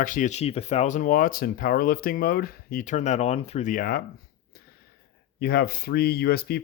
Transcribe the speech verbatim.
actually achieve a thousand watts in powerlifting mode. You turn that on through the app. You have three U S B